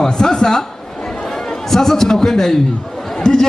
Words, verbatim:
Sasa sasa tunakwenda hivi. D J